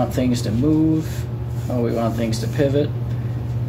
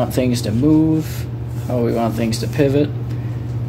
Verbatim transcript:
want things to move, or we want things to pivot.